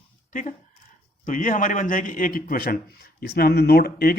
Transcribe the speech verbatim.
ठीक है, तो ये हमारी बन जाएगी एक इक्वेशन। इसमें हमने नोड ए